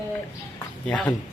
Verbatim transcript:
Yan.